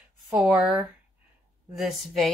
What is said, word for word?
for this vase.